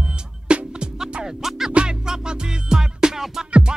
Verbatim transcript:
My properties, my